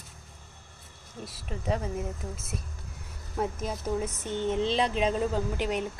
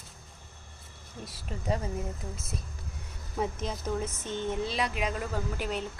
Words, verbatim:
ಇಷ್ಟುದ್ದ ಬಂದಿದೆ ತುಳಸಿ. ಮಧ್ಯ ತುಳಸಿ ಎಲ್ಲ ಗಿಡಗಳು ಬಂದ್ಬಿಟ್ಟಿವೆ ಇಲ್ಲಿ